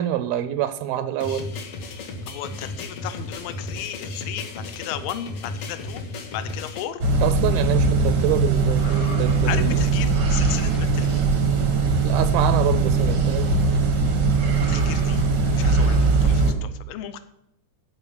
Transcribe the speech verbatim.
ولا اجيب احسن واحد الاول؟ هو الترتيب بتاعهم دول مايك ثلاثة بعد كده واحد بعد كده اتنين بعد كده أربعة اصلا، يعني مش مترتبه بال بال- عارف ميتال جير سلسله ميتال لا اسمع عنها برضه بس مش- ميتال جير دي مش عايز اقول لك تحفه التحفه. المهم